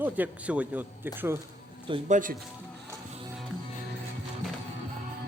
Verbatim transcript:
От як сьогодні, от, якщо хтось бачить,